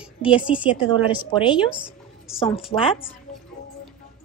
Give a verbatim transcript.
diecisiete dólares por ellos. Son flats.